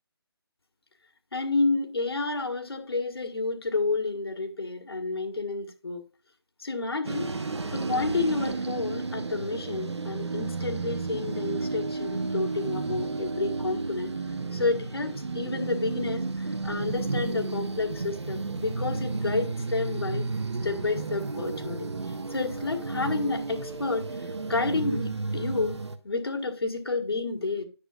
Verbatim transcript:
And in A R also plays a huge role in the repair and maintenance work. So imagine so pointing your phone at the machine and instantly seeing the instruction floating above every component. So it helps even the beginners understand the complex system because it guides them by step by step virtually. So it's like having the expert guiding you without a physical being there.